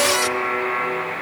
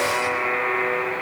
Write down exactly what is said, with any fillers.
(no speech)